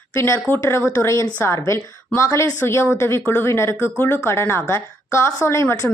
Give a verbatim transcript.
பின்னர் கூட்டுறவுத்துறையின் சார்பில் மகளிர் சுய உதவி குழுவினருக்கு குழு கடனாக காசோலை மற்றும்